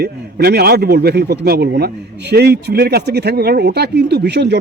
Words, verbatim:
মানে আমি আর্ট বলবো, এখানে প্রতিমা বলবো না, সেই চুলের কাজটা কি থাকবে, কারণ ওটা কিন্তু ভীষণ